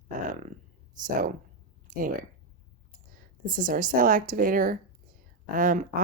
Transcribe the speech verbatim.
Um, so anyway, this is our cell activator. Um,